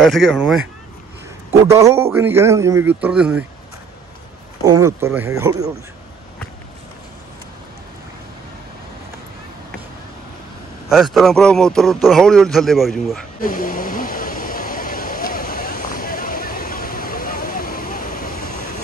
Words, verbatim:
बैठ गया हूँ मैं कोडा हो के नहीं कहने जिमें भी उतरते होंगे उवें उतर रहे हैं हौली हौली। इस तरह भरा मैं उतर उतर हौली हौली थले वग जूंगा।